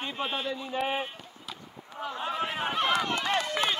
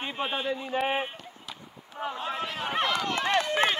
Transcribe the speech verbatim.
ਕੀ ਪਤਾ ਦੇਣੀ ਨੇ